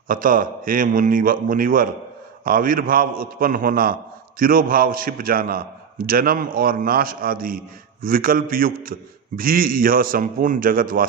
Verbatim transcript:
अतः हे मुनिवर, आविर्भाव उत्पन्न होना, तिरोभाव छिप जाना, जन्म और नाश आदि विकल्प युक्त भी यह संपूर्ण जगत